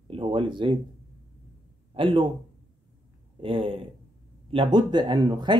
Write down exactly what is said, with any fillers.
اللي هو والد زيد، قال له آه لابد أن نخير